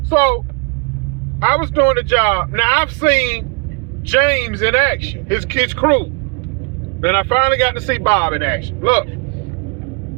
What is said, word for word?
So I was doing the job. Now I've seen James in action, his kids' crew. Then I finally got to see Bob in action. Look,